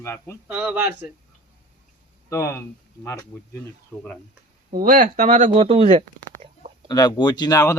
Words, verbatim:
વાકું વાર છે તો માર બુજ્જુ ને છોકરાને ઓવે તમારે ગોતવું છે એટલે ગોચી ના આવે